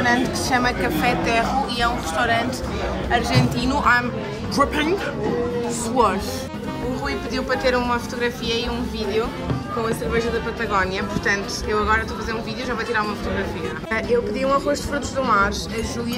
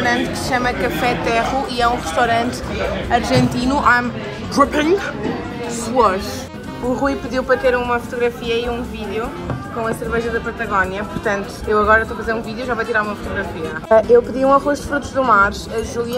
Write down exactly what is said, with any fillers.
que se chama Café Terro e é um restaurante argentino. I'm dripping flush. O Rui pediu para ter uma fotografia e um vídeo com a cerveja da Patagónia, portanto eu agora estou a fazer um vídeo e já vou tirar uma fotografia. Eu pedi um arroz de frutos do mar, a Júlia